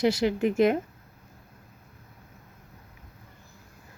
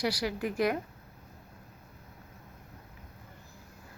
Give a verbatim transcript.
শেষের দিকে